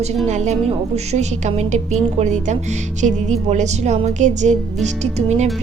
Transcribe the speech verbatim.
নাহলে আমি অবশ্যই সেই কমেন্টে পিন করে দিতাম। সেই দিদি বলেছিল আমাকে যে বৃষ্টি তুমি না